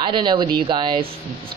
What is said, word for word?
I don't know with you guys.